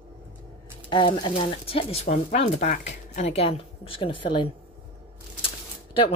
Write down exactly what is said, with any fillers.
Um, and then take this one round the back, and again, I'm just going to fill in. I don't